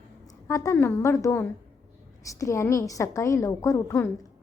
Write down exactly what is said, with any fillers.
आता नंबर दोन, स्त्रियांनी सकाळी लवकर उठून